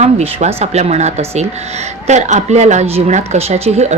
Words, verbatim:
विश्वास आपल्या मनात असेल तर आपल्याला जीवनात कशाचीही